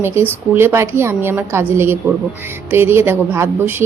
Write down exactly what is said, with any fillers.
মেয়েকে স্কুলে পাঠিয়ে আমি আমার কাজে লেগে পড়বো। তো এদিকে দেখো ভাত বসিয়ে